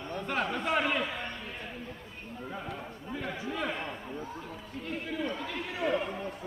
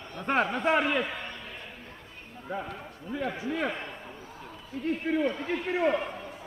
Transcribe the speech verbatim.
Назар, Назар есть! Да, вверх, вверх! Иди вперед, иди вперед!